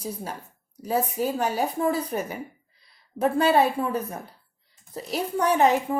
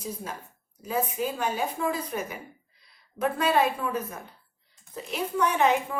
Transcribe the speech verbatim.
is null. Let's say my left node is present, but my right node is null. So if my right node